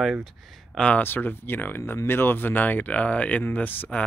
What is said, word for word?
arrived uh, sort of, you know, in the middle of the night uh, in this uh,